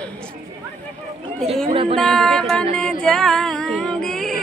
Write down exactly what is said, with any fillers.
वृंदावन जाऊंगी।